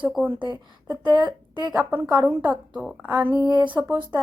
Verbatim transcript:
कोणते तर ते ते आपण काढून टाकतो आणि सपोज त्या